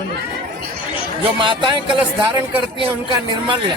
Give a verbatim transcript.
जो माताएं कलश धारण करती हैं उनका निर्मल